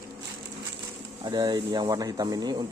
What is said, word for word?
Ada ini yang warna hitam ini untuk